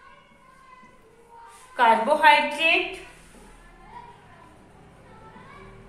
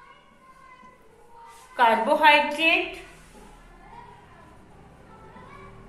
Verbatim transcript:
carbohydrate,